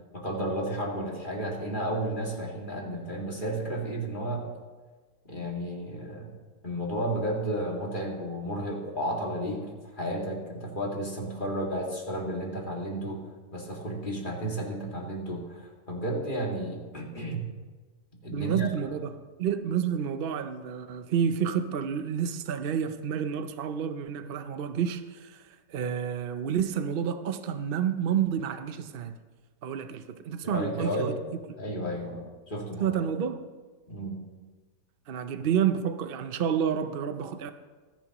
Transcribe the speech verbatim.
لا قدر الله في حرب ولا في حاجه، هتلاقينا اول ناس رايحين نقدم، فاهم؟ بس هي الفكره في ايه، في ان هو يعني الموضوع بجد متعب ومرهق وعطلة ليك في حياتك. انت في وقت لسه متخرج عايز تشتغل باللي انت اتعلمته، بس تدخل الجيش فهتنسى اللي انت اتعلمته. فبجد يعني الدنيا. بمناسبة الموضوع ده، ليه- بمناسبة الموضوع ال- في في خطة لسه جاية في دماغي النهارده سبحان الله، بما انك فتحت موضوع الجيش. آه ولسه الموضوع ده اصلا مم- ممضي مع الجيش السنة دي. اقول لك ايه الفكرة، انت تسمع عن الاي تي اي اي؟ ايوه ايوه شفته سمعت عن محمد. الموضوع؟ مم. انا جديا بفكر يعني ان شاء الله، يا رب يا رب اخد